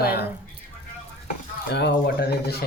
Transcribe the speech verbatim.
वाटाण्याच्या